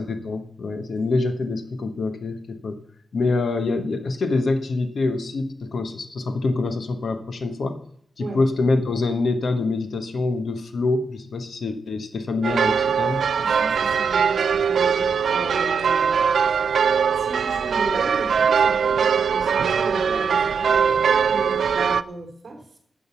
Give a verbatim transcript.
se détend, ouais, c'est une légèreté d'esprit qu'on peut acquérir qui est folle. Mais, heu, il y a il y a est-ce qu'il y a des activités aussi, peut-être que ce ce sera plutôt une conversation pour la prochaine fois, qui Ouais. peuvent te mettre dans un état de méditation ou de flow? Je sais pas si c'est si tu es familière avec ce terme? Si, si, si, il y a il y a il y a il y a des si, si, si, il y a des techniques qui sont très, heu, qui sont très, heu, qui s'appellent, heu, fast.